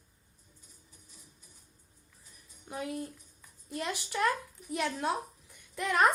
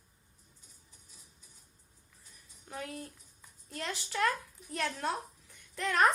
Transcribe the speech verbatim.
No i jeszcze jedno. Teraz